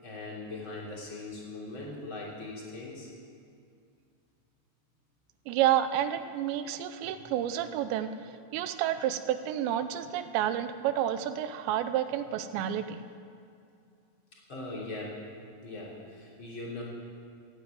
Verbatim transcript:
and behind the scenes movement like these things. Yeah, and it makes you feel closer to them. You start respecting not just their talent but also their hard work and personality. Uh, yeah, yeah. You know,